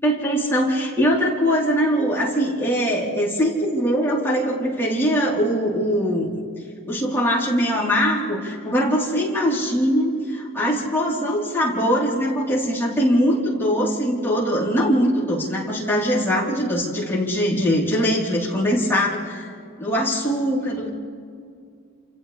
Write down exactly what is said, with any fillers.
Perfeição. E outra coisa, né, Lu, assim, eh eh, sem querer eu falei que eu preferia o o o chocolate meio amargo, agora você imagine a explosão de sabores, né, porque, assim, já tem muito doce em todo não muito doce, né, a quantidade exata de doce, de creme de de de leite, leite condensado, o açúcar do